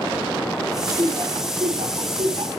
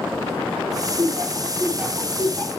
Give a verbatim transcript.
(no speech)